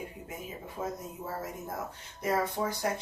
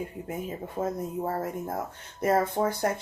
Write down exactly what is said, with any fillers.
If you've been here before, then you already know. There are four sections